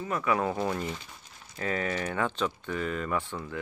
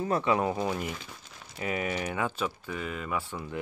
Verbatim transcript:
馬鹿の方に、えー、なっちゃってますんで、